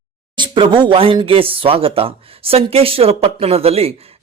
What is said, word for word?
ಪ್ರಭು ವಾಹಿನಿಗೆ ಸ್ವಾಗತ. ಸಂಕೇಶ್ವರ ಪಟ್ಟಣದಲ್ಲಿ